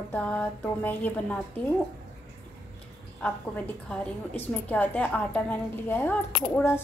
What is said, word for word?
होता तो मैं ये बनाती हूँ, आपको मैं दिखा रही हूँ। इसमें क्या होता है, आटा मैंने लिया है और थोड़ा सा